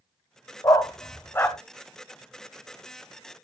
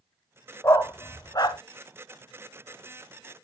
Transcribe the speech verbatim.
(no speech)